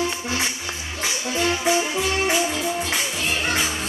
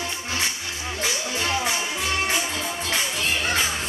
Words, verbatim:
(no speech)